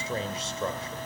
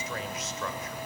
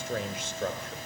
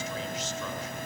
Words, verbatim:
strange structure.